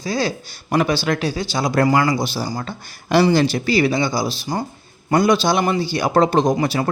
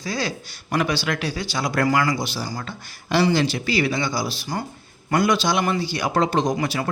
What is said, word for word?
అయితే మన పెసరట్టు అయితే చాలా బ్రహ్మాండంగా వస్తుంది అనమాట. అందుకని చెప్పి ఈ విధంగా కాలుస్తున్నాం. మనలో చాలామందికి అప్పుడప్పుడు కోపం వచ్చినప్పుడు